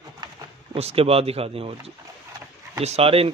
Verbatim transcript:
उसके बाद दिखा दें। और ये सारे